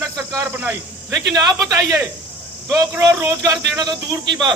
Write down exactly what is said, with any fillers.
सरकार बनाई, लेकिन आप बताइए दो करोड़ रोजगार देना तो दूर की बात।